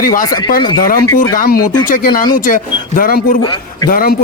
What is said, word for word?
પણ ધરમપુર ગામ મોટું છે કે નાનું છે? ધરમપુર ધરમપુર